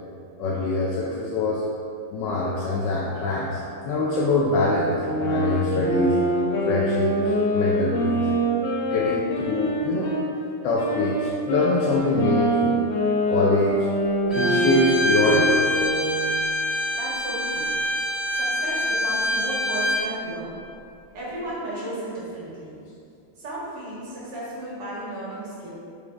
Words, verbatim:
Earlier, success was marks and ja- ranks. Now it's about balance, managing studies, friendships, mental peace, getting through, you know, tough days, learning something meaningful. College reshapes priorities. That's so true. Success becomes more personal here. Everyone measures it differently. Some feel successful by learning skill,